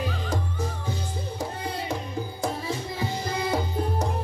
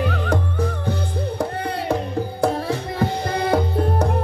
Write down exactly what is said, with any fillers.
(no speech)